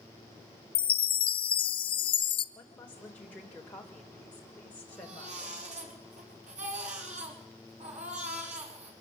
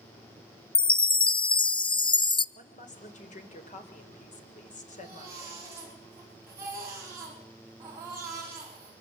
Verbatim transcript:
One must let you drink your coffee in peace, at least, said Monday.